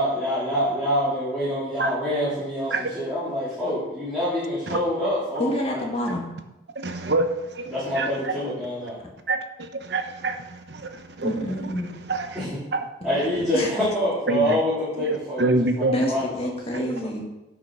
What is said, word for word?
Y'all, y'all, y'all been waiting on y'all ran for me on some shit. I'm like, fuck, you never even showed up. Folks. Who got at the bottom? What? That's my brother Killer down there. Hey, E J, come up, bro. I want to take a photo. That's crazy.